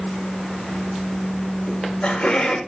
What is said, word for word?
(no speech)